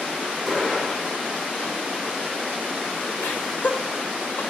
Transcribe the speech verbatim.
(no speech)